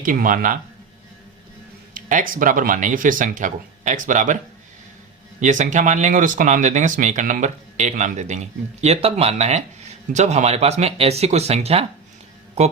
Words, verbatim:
कि माना x बराबर मानेंगे फिर संख्या को, x बराबर ये संख्या मान लेंगे और उसको नाम दे देंगे समीकरण नंबर एक नाम दे देंगे। ये तब मानना है जब हमारे पास में ऐसी कोई संख्या को